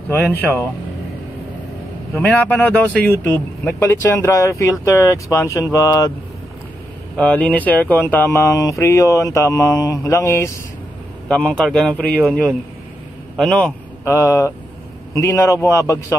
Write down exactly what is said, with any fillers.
So ayan siya oh. So may napanood daw sa YouTube, nagpalit siya ng dryer filter, expansion valve, uh, linis aircon, tamang freon, tamang langis, tamang karga ng freon, yun. Ano, uh, hindi na raw bumabagsak